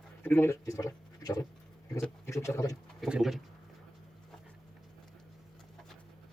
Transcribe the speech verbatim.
Çok ünlü olabilir. Kesin başlar. üç şartlı. Çünkü mesela yüksek bir şartlı kaldığı için. Ekoksiyle olacağı için.